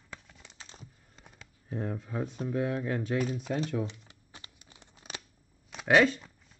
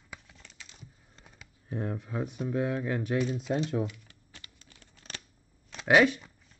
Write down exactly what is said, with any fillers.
We have Hülkenberg and Jadon Sancho. Echt?